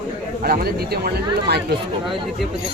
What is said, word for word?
আর আমাদের দ্বিতীয় মডেলটা হলো মাইক্রোস্কোপ। দ্বিতীয়